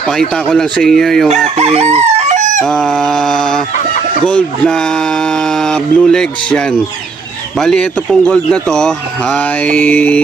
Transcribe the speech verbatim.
Pakita ko lang sa inyo yung ating uh, gold na blue legs yan. Bali ito pong gold na to ay